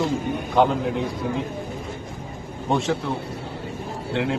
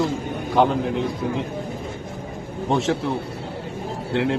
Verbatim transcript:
కాలం నిర్ణయిస్తుంది, భవిష్యత్తు నిర్ణయం